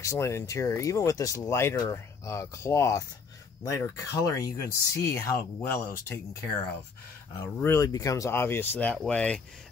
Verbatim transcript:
excellent interior. Even with this lighter uh, cloth, lighter coloring, you can see how well it was taken care of. Uh, really becomes obvious that way.